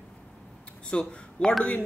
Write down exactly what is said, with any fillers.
So what do we